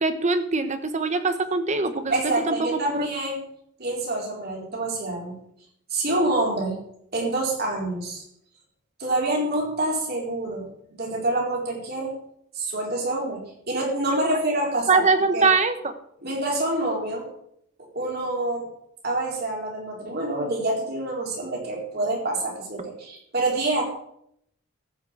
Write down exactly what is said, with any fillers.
que tú entiendas que se vaya a casar contigo, porque es que tú Exacto, yo tampoco... también pienso eso, pero yo te voy a decir algo. Si un hombre en dos años todavía no está seguro de que tú es la mujer que él quiere, suelta ese hombre. Y no, no me refiero a casar, ¿Para porque eso? mientras son novios, uno a veces habla del matrimonio y ya tú tienes una noción de que puede pasar, que sí, que- pero diez